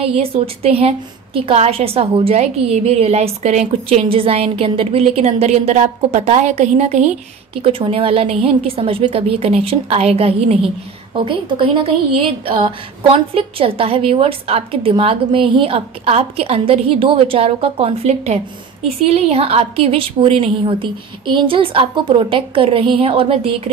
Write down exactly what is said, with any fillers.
ये सोचते हैं कि काश ऐसा हो जाए कि ये भी रियलाइज करें, कुछ चेंजेस आए इनके अंदर भी, लेकिन अंदर ही अंदर आपको पता है कहीं ना कहीं कि कुछ होने वाला नहीं है, इनकी समझ में कभी ये कनेक्शन आएगा ही नहीं। Okay okay? तो कहीं ना कहीं ये कॉन्फ्लिक्ट चलता है व्यूअर्स, आपके दिमाग में ही, आप, आपके अंदर ही दो विचारों का कॉन्फ्लिक्ट है, इसीलिए यहाँ आपकी विश पूरी नहीं होती। एंजल्स आपको प्रोटेक्ट कर रहे हैं और मैं देख रही